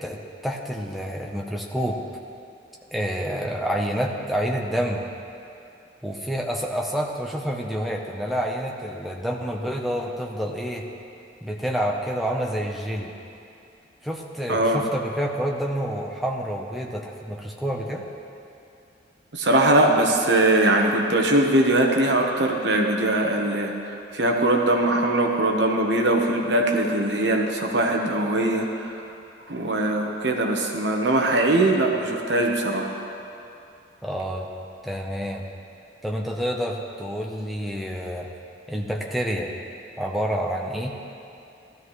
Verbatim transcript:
تحت ال- الميكروسكوب آه، عينات عينة دم، وفيها أص- اصلا كنت بشوفها فيديوهات ان لا عينة الدم البيضاء تفضل ايه بتلعب كده وعاملة زي الجيلي. شفت شفت اه، قبل كده كرات دم حمراء وبيضاء تحت الميكروسكوب قبل كده؟ بصراحة لا، بس آه، يعني كنت بشوف فيديوهات ليها أكتر، آه، فيديوهات اللي فيها كرات دم حمراء وكرات دم بيضاء، وفي البلاتلت اللي هي الصفائح الدموية وكده، بس ما إنما حقيقي لا، ما شفتهاش بصراحة. اه تمام. طب انت تقدر تقول لي آه، البكتيريا عبارة عن ايه؟